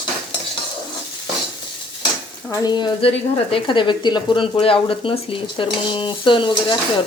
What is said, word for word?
आणि जरी घरात एखाद्या व्यक्तीला पुरणपोळी आवडत नसली तर मग सण वगैरे असल्यावर